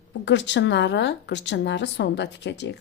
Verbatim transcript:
Bu qırçınları, qırçınları sonda tikəcəyik.